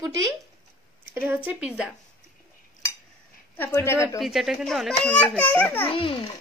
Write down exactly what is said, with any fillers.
Putting, এটা হচ্ছে pizza. তারপর দেখো পিজাটা কিন্তু অনেক সুন্দর হয়েছে। হুম